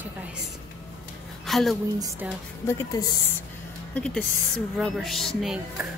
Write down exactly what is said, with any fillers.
You guys, Halloween stuff. Look at this. Look at this rubber snake.